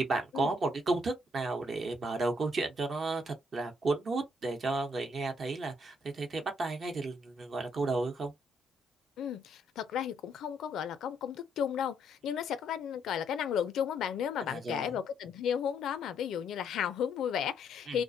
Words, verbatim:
Thì bạn Ừm. có một cái công thức nào để mở đầu câu chuyện cho nó thật là cuốn hút để cho người nghe thấy là thấy thấy thấy bắt tai ngay từ, gọi là, câu đầu hay không? Ừm, thật ra thì cũng không có, gọi là, có một công thức chung đâu, nhưng nó sẽ có cái, gọi là, cái năng lượng chung á bạn. Nếu mà À, bạn kể rồi. vào cái tình yêu huống đó mà ví dụ như là hào hứng vui vẻ thì Ừm.